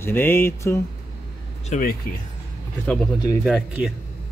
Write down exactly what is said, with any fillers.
Direito. Deixa eu ver aqui. Vou apertar o botão de ligar aqui.